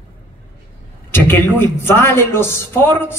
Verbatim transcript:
Cioè che lui vale lo sforzo